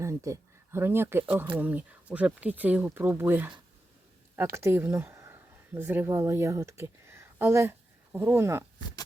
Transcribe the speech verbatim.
Гляньте, гроняки огромні. Уже птиця його пробує активно. Зривала ягодки. Але грона